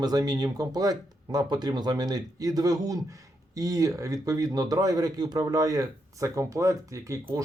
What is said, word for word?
Ми замінюємо комплект, нам потрібно замінити і двигун, і відповідно драйвер, який управляє, це комплект, який коштує